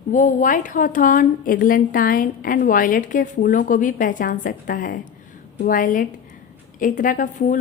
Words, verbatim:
वो white Hawthorne, एग्लेंटाइन and violet के फूलों को भी पहचान सकता है। वायलेट एक तरह का फूल